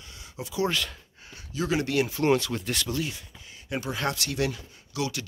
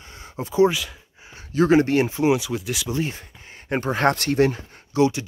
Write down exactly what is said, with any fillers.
of course, you're going to be influenced with disbelief and perhaps even go to